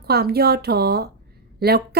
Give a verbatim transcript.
ความย่อท้อแล้ว